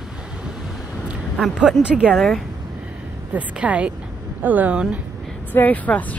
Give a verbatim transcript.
I'm putting together this kite alone. It's very frustrating.